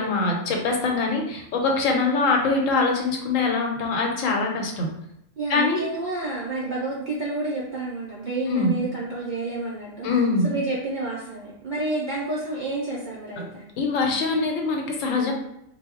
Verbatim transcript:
చెప్పేస్తాం గానీ, ఒక క్షణంలో అటు ఇటు ఆలోచించకుండా ఎలా ఉంటాం? అది చాలా కష్టం. యాహ్! కానీ ముఖ్యంగా మనకి భగవద్గీతలో గూడా చెప్తారనమాట. బ్రెయిన్ హ్మ్. అనేది కంట్రోల్ జేయలేమన్నట్టు. హ్మ్. సో, మీరు చెప్పింది వాస్తవమే. మరి దానికోసం ఏం చేస్తారు మీరైతే? ఈ వర్షం అనేది మనకి సహజం.